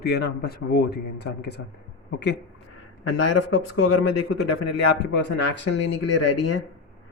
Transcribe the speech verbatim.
है ना, बस वो होती है इंसान के साथ। Okay, and nine of cups को अगर मैं देखूँ तो डेफिनेटली आपके पर्सन एक्शन लेने के लिए रेडी हैं,